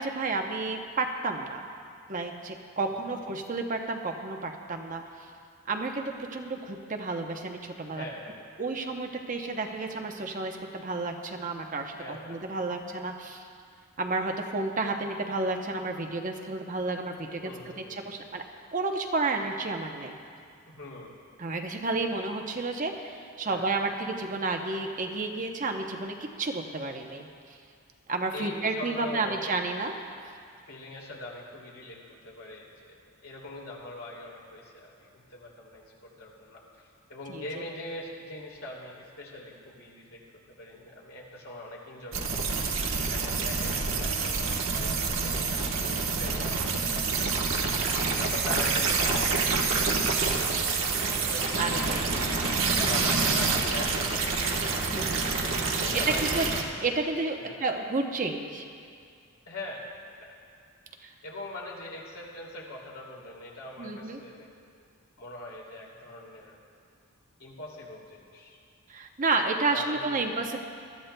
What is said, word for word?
যে ভাই আমি পারতাম না। লাইক যে কখনো ফোর্সফুলি পারতাম, কখনো পারতাম না। আমরা কিন্তু প্রচন্ড ঘুরতে ভালোবাসি আমি ছোটবেলায়। ওই সময়টাতে এসে দেখা গেছে আমার সোশ্যালাইজ করতে ভালো লাগছে না, আমার কারোর সাথে কথা বলতে ভালো লাগছে না, আমার হয়তো ফোনটা হাতে নিতে ভালো লাগছে না, আমার ভিডিও গেমস খেলতে ভালো লাগে, আমার ভিডিও গেমস খেলতে ইচ্ছা করছে, মানে কোনো কিছু করার এনার্জি আমার নেই। আমার কাছে খালি মনে হচ্ছিল যে সবাই আমার থেকে জীবনে আগে এগিয়ে গিয়েছে, আমি জীবনে কিচ্ছু করতে পারিনি। আমার ফিডব্যাক কিভাবে আমি জানি না। ফিলিং এর সাথে আমি খুবই রিলেট করতে পারি। এরকম কিন্তু আমারও আগে হয়েছে, আমি করতে পারতাম না, কিছু করতে পারতাম না। এবং গেমে যে জিনিসটা আমি স্পেশালি খুবই রিলেট করতে পারি। আমি একটা সময় অনেক এনজয় করতাম। এটা কিন্তু এটা কিন্তু একটা গুড চেঞ্জ। হ্যাঁ, এবং মানে যে অ্যাকসেপ্টেন্সের কথাটা বললেন, এটা আমার কাছে মনে হয় যে এক ধরনের ইম্পসিবল জিনিস না। এটা আসলে কোনো ইম্পসিবল